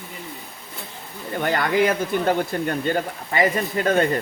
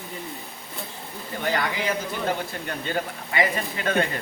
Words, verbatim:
ভাই আগে এত চিন্তা করছেন কেন? যেটা পাইছেন সেটা দেখেন।